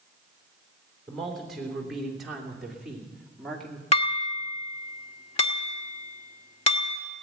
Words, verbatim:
The multitude were beating time with their feet, marking